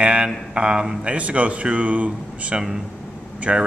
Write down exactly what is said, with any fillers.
And um, I used to go through some gyrations